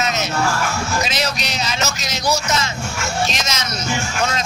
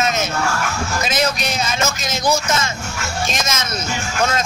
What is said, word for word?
Creo que a los que les gusta quedan con una